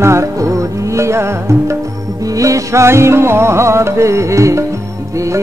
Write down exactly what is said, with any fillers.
না করিয়া বিষয় মদে